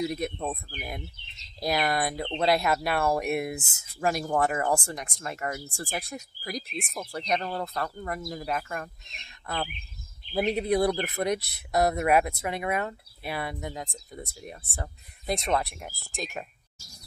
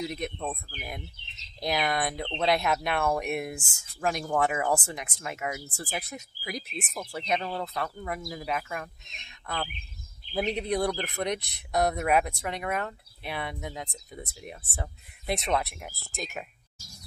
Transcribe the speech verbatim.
to get both of them in. And what I have now is running water also next to my garden. So it's actually pretty peaceful. It's like having a little fountain running in the background. Um, let me give you a little bit of footage of the rabbits running around, and then that's it for this video. So thanks for watching, guys. Take care.